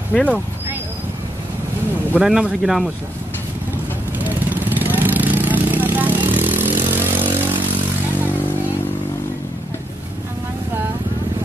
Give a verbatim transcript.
Milo? Ay, oo. Hmm, gunahin naman sa ginamos siya.